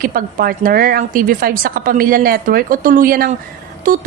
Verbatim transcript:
kipag-partner ang T V five sa Kapamilya Network o tuluyan ng